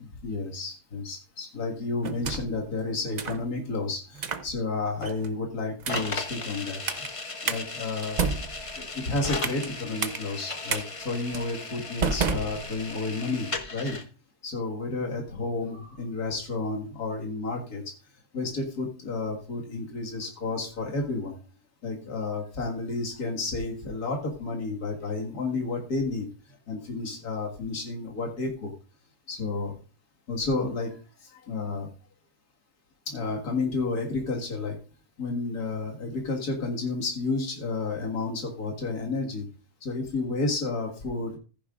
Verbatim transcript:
Yes, yes. It's like you mentioned that there is a economic loss. So uh, I would like to speak on that. Like uh, it has a great economic loss. Like throwing away food means uh, throwing away money, right? So whether at home, in restaurant, or in markets, wasted food uh, food increases cost for everyone. Like uh, families can save a lot of money by buying only what they need and finish uh, finishing what they cook. So also like uh, uh, coming to agriculture, like when uh, agriculture consumes huge uh, amounts of water and energy, so if you waste uh, food